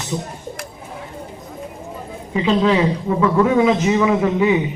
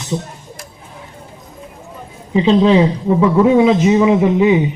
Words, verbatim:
ಏಕೆಂದರೆ ಒಬ್ಬ ಗುರುವಿನ ಜೀವನದಲ್ಲಿ